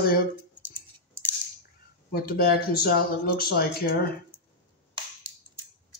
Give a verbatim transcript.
what the back of this outlet looks like here.